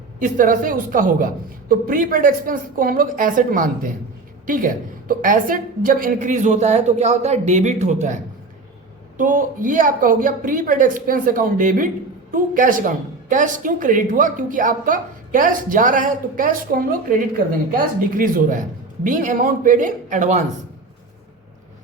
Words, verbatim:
इस तरह से उसका होगा। तो प्रीपेड एक्सपेंस को हम लोग एसेट मानते हैं, ठीक है। तो एसेट जब इंक्रीज होता है तो क्या होता है, डेबिट होता है। तो ये आपका हो गया prepaid expense account debit to cash account. Cash क्यों क्रेडिट हुआ, क्योंकि आपका कैश जा रहा है तो कैश को हम लोग क्रेडिट कर देंगे, कैश डिक्रीज हो रहा है। Being amount paid in advance.